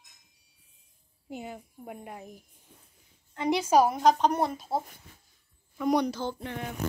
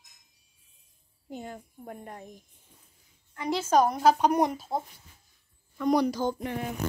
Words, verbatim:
นี่ครับบันไดอันที่สองครับพระมณฑปพระมณฑปนะครับ